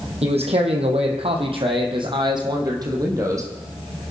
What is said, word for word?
He was carrying away the coffee tray, and his eyes wandered to the windows.